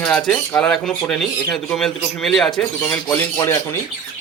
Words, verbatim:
আছে, কালার এখনো ফোটেনি। এখানে দুটো মেল দুটো ফিমেলই আছে, দুটো মেল কলিং করে এখনই।